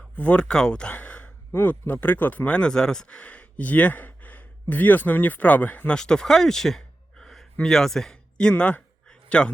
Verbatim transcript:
воркаута. Ну, от, наприклад, в мене зараз є дві основні вправи: на штовхаючі м'язи і на